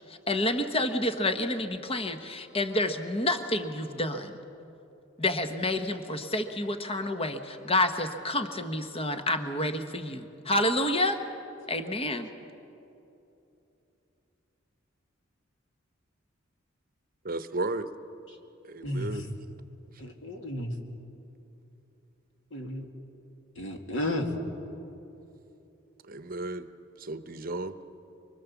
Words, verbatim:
And let me tell you this, because the enemy be playing, and there's nothing you've done that has made him forsake you or turn away. God says, come to me, son. I'm ready for you. Hallelujah. Amen. That's right. Amen. Mm-hmm. Amen. So, Dijon.